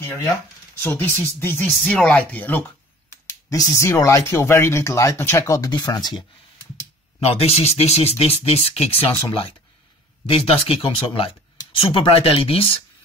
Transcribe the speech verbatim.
area. So this is this is zero light here. Look, this is zero light here, or very little light. Now check out the difference here. No, this is this is this this kicks on some light. This does kick on some light. Super bright L E Ds.